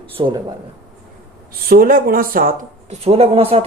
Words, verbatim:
सोलह वाला। सोलह गुणा सात, तो सोलह गुणा सात